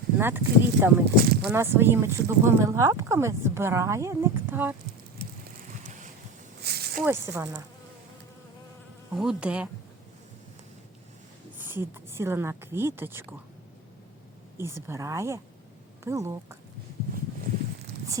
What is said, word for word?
над квітами. Вона своїми чудовими лапками збирає нектар. Ось вона. Гуде. Сіла на квіточку і збирає пилок.